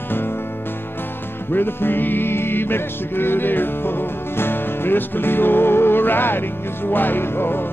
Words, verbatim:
where the free Mexican Air Force, Mescalito riding his white horse.